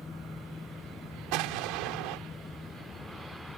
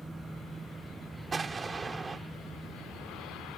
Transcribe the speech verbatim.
(no speech)